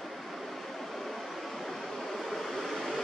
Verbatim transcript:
(no speech)